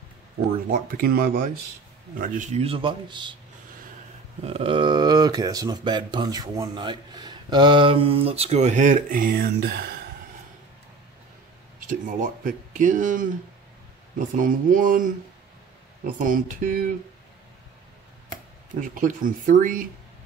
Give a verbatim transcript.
or lockpicking my vise, and I just use a vise. Uh, okay, that's enough bad puns for one night. Um, let's go ahead and stick my lockpick in. Nothing on one, nothing on two. There's a click from three.